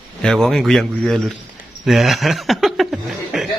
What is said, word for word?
Ya wonge guyang-guyu lur. Ya.